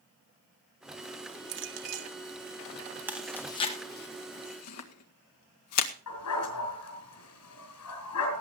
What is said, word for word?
(no speech)